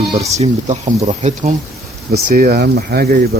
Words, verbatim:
البرسيم بتاعهم براحتهم، بس هي اهم حاجه يبقى